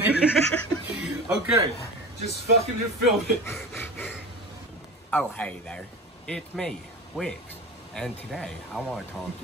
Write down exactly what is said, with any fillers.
Okay, just fucking film it. Oh, hey there. It's me, Wix. And today, I want to talk to you.